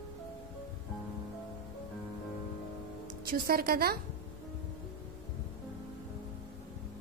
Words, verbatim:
చూసారు కదా.